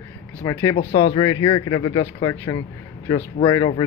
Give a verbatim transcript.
Because my table saw is right here, I could have the dust collection just right over